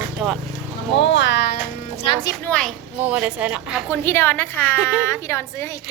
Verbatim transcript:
จอดโม่อ่ะสามสิบหน่วยโม่มาเดี๋ยวใส่เนาะขอบคุณพี่ดอนนะคะ พี่ดอนซื้อให้